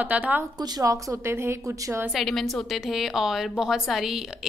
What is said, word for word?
होता था, कुछ रॉक्स होते थे, कुछ सेडिमेंट्स होते थे और बहुत सारी